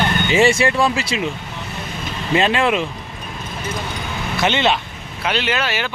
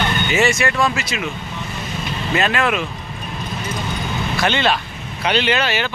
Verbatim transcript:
ఏ సేటు పంపించిండు మీ అన్నెవరు? ఖలీలా? ఖలీల్ ఏడ ఏడ